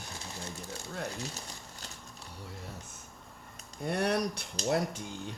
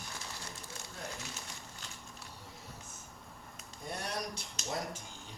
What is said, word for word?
I'm going to get it ready. Oh, yes. And twenty.